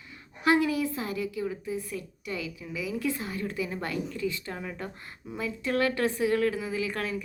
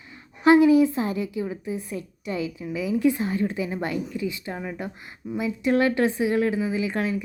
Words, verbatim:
അങ്ങനെ ഈ സാരിയൊക്കെ ഉടുത്ത് സെറ്റായിട്ടുണ്ട്. എനിക്ക് സാരി ഉടുത്ത് തന്നെ ഭയങ്കര ഇഷ്ടമാണ് കേട്ടോ. മറ്റുള്ള ഡ്രസ്സുകൾ ഇടുന്നതിലേക്കാണ് എനിക്ക്